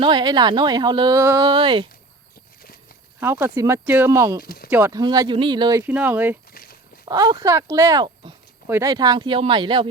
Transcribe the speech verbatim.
น้อยไอ้หลานน้อยเฮาเลยเฮาก็สิมาเจอหม่องจอดเรืออยู่นี่เลยพี่น้องเอ้ยโอ้คักแล้วข่อยได้ทางเที่ยวใหม่แล้ว